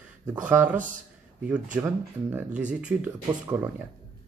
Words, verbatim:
دك خارس يجغن les études postcoloniales